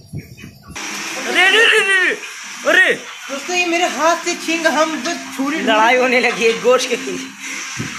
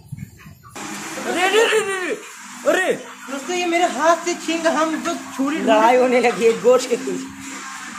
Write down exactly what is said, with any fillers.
अरे अरे अरे अरे दोस्तों ये मेरे हाथ से छीन हम छुरी लड़ाई होने लगी है गोश्त के पीछे।